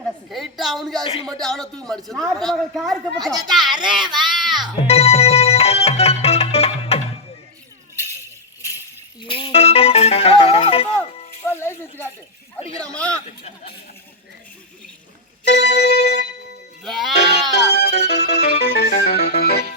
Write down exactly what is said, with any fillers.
கேட்டா அவனுக்கு ஆசை மட்டும் அவனை தூக்கி மடிச்சு நாட்டு மகள் காருக்கு அரே வா ஓ லைசென்ஸ் காட்டு அடிக்கறாமா